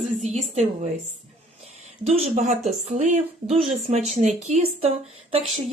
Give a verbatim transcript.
з'їсти весь. Дуже багато слив, дуже смачне тісто, так що